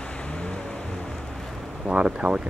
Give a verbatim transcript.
A lot of Pelican.